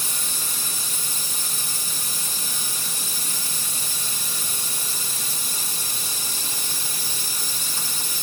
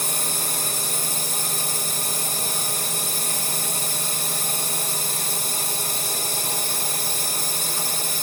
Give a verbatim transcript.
(no speech)